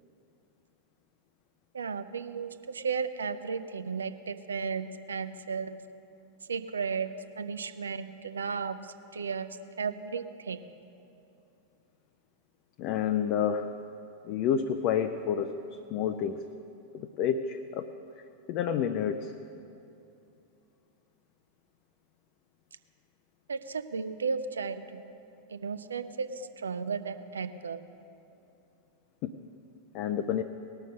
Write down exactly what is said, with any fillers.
Yeah, we used to share everything like defense, answers, secrets, punishment, laughs, tears, everything. And uh, we used to fight for s- small things. The pitch up within a minute. That's the beauty of childhood. Innocence is stronger than anger. And the punishment